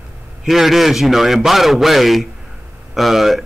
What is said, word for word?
here it is, you know. And by the way, uh,